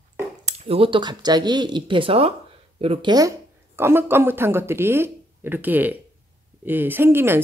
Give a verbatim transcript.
요것도 갑자기 잎에서 이렇게 거뭇거뭇한 것들이 이렇게 생기면서